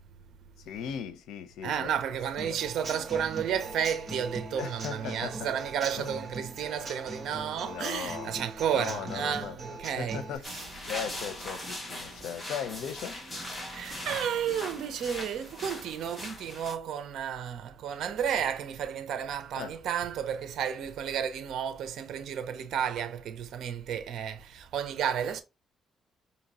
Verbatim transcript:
Sì, sì, sì. Ah, no, perché quando dici sto trascurando gli effetti, ho detto, mamma mia, si sarà mica lasciato con Cristina, speriamo di no. No. C'è ancora? No, no, ah, no. Ok. Eh, c'è, c'è, c'è, invece? Eh, io invece continuo, continuo con, uh, con Andrea, che mi fa diventare matta ogni eh. tanto, perché sai, lui con le gare di nuoto è sempre in giro per l'Italia, perché giustamente eh, ogni gara è la